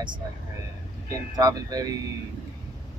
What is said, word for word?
It's like uh, you can travel very